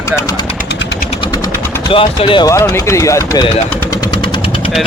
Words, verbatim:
શ્વાસ ચડ્યા વારો નીકળી ગયો આજ ફેરેલા